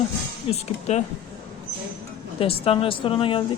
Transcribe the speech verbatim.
Üsküp'te Destan Restoran'a geldik.